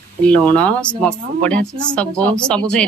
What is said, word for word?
लुण बढ़िया सब सब